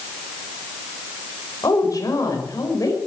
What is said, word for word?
Oh, John, oh, me